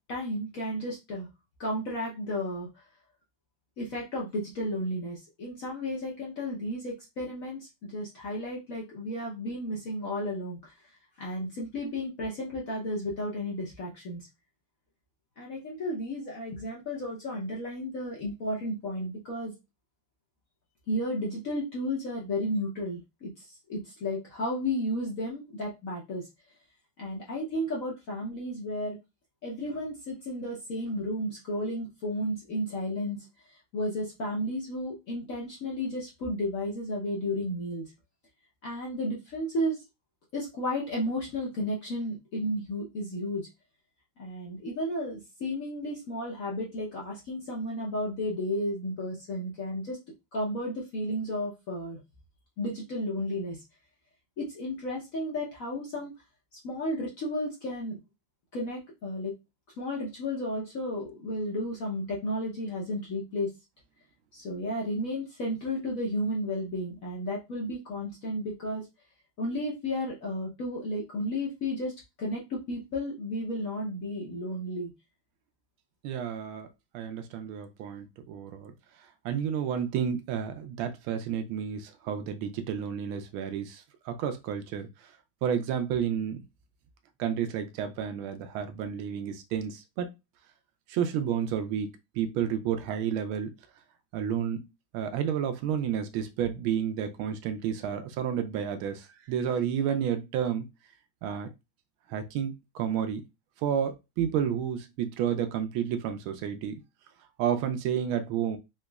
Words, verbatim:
time can just uh, counteract the effect of digital loneliness. In some ways, I can tell these experiments just highlight like we have been missing all along, and simply being present with others without any distractions. And I can tell these uh, examples also underline the important point, because here digital tools are very neutral. It's it's like how we use them that matters. And I think about families where everyone sits in the same room scrolling phones in silence, versus families who intentionally just put devices away during meals. And the difference is, is quite emotional connection in hu- is huge. And even a seemingly small habit like asking someone about their day in person can just comfort the feelings of uh, digital loneliness. It's interesting that how some small rituals can connect, uh, like small rituals also will do some technology hasn't replaced. So yeah, remain central to the human well-being, and that will be constant, because only if we are uh, to like only if we just connect to people, we will not be lonely. Yeah, I understand your point overall. And you know, one thing uh, that fascinates me is how the digital loneliness varies across culture. For example, in countries like Japan, where the urban living is dense but social bonds are weak, people report high level uh, lone, uh, high level of loneliness despite being the constantly sur- surrounded by others. There are even a term, uh, hacking komori, for people who withdraw the completely from society, often staying at home.